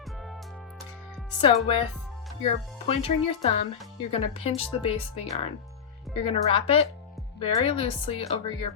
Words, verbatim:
So with your pointer and your thumb, you're going to pinch the base of the yarn. You're going to wrap it very loosely over your